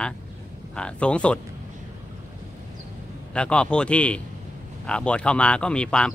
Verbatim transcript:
สูงสุดแล้วก็ผู้ที่บวชเข้ามาก็มีความ